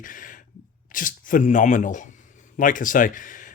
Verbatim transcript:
just phenomenal. Like I say,